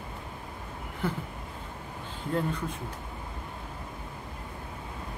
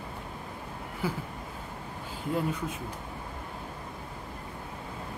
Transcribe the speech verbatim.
Я не шучу.